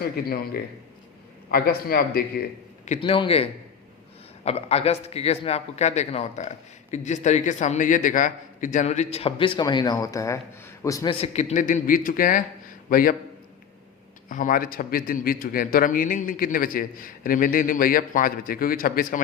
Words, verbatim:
कितने होंगे? अगस्त में आप देखिए कितने होंगे। अब अगस्त के केस में आपको क्या देखना होता है कि जिस तरीके से हमने ये देखा कि जनवरी छब्बीस का महीना होता है, उसमें से कितने दिन बीत चुके हैं भैया? हमारे छब्बीस दिन बीत चुके हैं, तो रिमेनिंग दिन कितने बचे? रिमेनिंग दिन भैया पाँच बचे, क्योंकि छब्बीस का